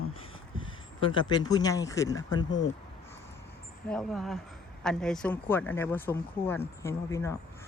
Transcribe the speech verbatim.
เพิ่นก็เป็นผู้ใหญ่ขึ้นนะเพิ่นฮู้แล้วว่าอันใดสมควรอันใดบ่สมควรเห็นบ่พี่น้อง